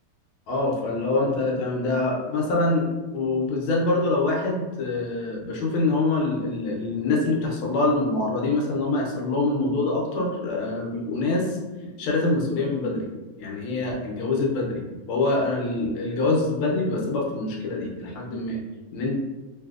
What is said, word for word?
اه، فاللي هو انت تمام ده مثلا. وبالذات برضو لو واحد آه، بشوف ان هما ال... ال... الناس اللي بتحصل لها المعرضين مثلا ان هم يحصل لهم الموضوع ده اكتر، آه، بيبقوا ناس شالت المسؤولية من بدري. يعني هي اتجوزت بدري، فهو ال- الجواز بدري بيبقى سبب في المشكلة دي لحد ما ان انت